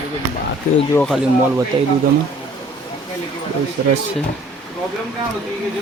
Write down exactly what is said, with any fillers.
બાકી જો ખાલી મોલ બતાવી દઉં તમે, બહુ સરસ છે.